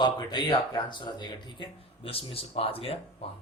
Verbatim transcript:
आप घटाइए, आपके आंसर आ जाएगा। ठीक है, दस में से पांच गया पांच।